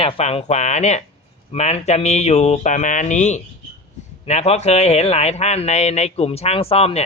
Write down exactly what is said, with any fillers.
ฝั่งขวาเนี่ยมันจะมีอยู่ประมาณนี้นะเพราะเคยเห็นหลายท่านในในกลุ่มช่างซ่อมเนี่ย